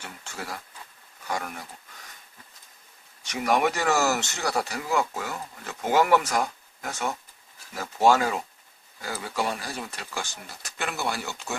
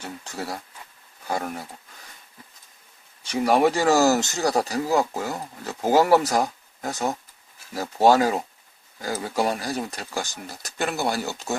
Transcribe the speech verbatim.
두 개 다 갈아내고. 지금 나머지는 수리가 다 된 것 같고요. 이제 보강검사 해서 네, 보완회로 예, 몇 가만 해주면 될 것 같습니다. 특별한 거 많이 없고요.